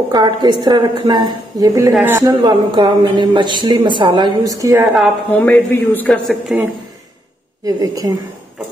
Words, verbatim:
काट के इस तरह रखना है। ये भी नेशनल वालों का मैंने मछली मसाला यूज किया है, आप होममेड भी यूज कर सकते हैं। ये देखें